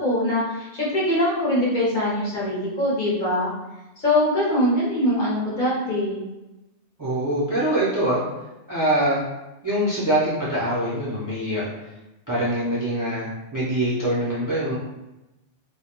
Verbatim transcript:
Oo, na siyempre kailangan ko rin depensahan yung sarili ko, 'di ba? So gano'n, gano'n yung ano ko dati. Oo, pero ito, ah, ah, yung sa dating pag-aaway niyo 'no, may, ah, parang yung naging, ah, mediator naman ba yung